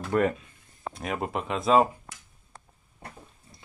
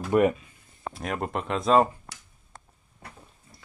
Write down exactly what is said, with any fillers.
бы я бы показал